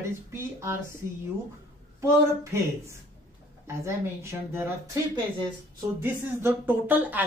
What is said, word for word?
that is P R C U per phase. As I mentioned, there are three phases, so this is the total